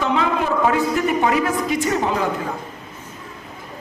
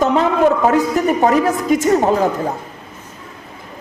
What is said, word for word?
तमाम मोर परिस्थिति परिवेश किसी भी भल नाला।